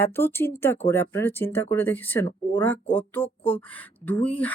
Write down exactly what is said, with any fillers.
এত চিন্তা করে আপনারা চিন্তা করে দেখেছেন ওরা কত দুই